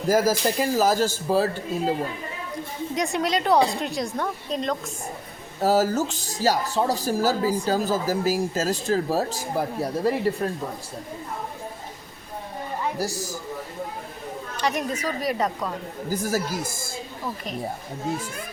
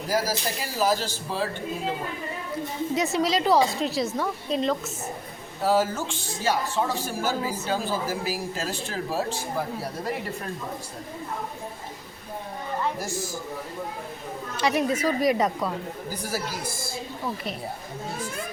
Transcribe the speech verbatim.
They are the second largest bird in the world. They are similar to ostriches, no? In looks. Uh, looks, yeah, sort of similar in terms of them being terrestrial birds, but yeah, they're very different birds. Then. This. I think this would be a duck corn. This is a geese. Okay. Yeah, a geese.